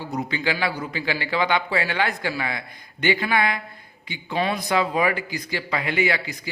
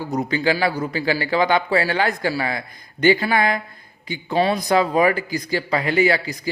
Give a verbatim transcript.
grouping करना, grouping करने के बाद आपको एनालाइज करना है, देखना है कि कौन सा वर्ड किसके पहले या किसके